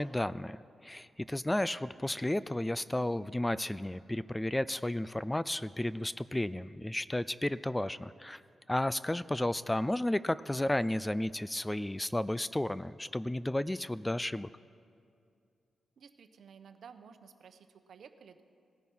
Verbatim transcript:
данные. И ты знаешь, вот после этого я стал внимательнее перепроверять свою информацию перед выступлением. Я считаю, теперь это важно. А скажи, пожалуйста, а можно ли как-то заранее заметить свои слабые стороны, чтобы не доводить вот до ошибок? Действительно, иногда можно спросить у коллег или